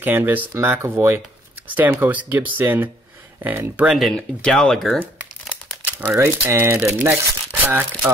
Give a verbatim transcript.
Canvas, McAvoy, Stamkos, Gibson, and Brendan Gallagher. Alright, and uh, next pack